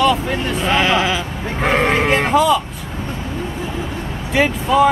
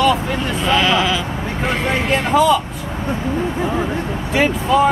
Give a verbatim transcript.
off in the summer because they get hot. Did fire